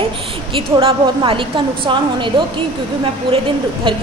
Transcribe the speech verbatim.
कि थोड़ा बहुत मालिक का नुकसान होने दो कि क्योंकि मैं पूरे दिन घर